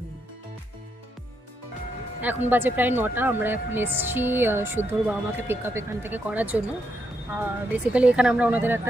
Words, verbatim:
এখন বাজে প্রায় নটা। আমরা এখন এসছি শুদ্ধর বাবা মাকে পিক আপ এখান থেকে করার জন্য। বেসিক্যালি এখানে আমরা ওনাদের একটা